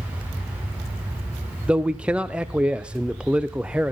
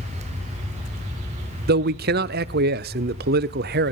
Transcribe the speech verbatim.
Though we cannot acquiesce in the political heresy